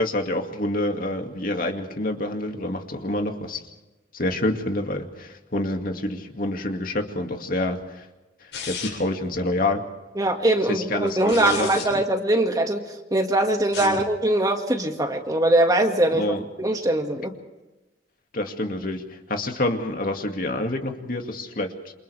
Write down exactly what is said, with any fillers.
hat ja auch Hunde äh, wie ihre eigenen Kinder behandelt oder macht es auch immer noch, was ich sehr schön finde, weil Hunde sind natürlich wunderschöne Geschöpfe und auch sehr, sehr zutraulich und sehr loyal. Ja, eben. Und die Hunde haben mir manchmal das Leben gerettet. Und jetzt lasse ich den seinen Hund auf Fidschi verrecken. Aber der weiß es ja nicht, ja. was die Umstände sind. Ne? Das stimmt natürlich. Hast du schon, also hast du den Weg noch probiert, das vielleicht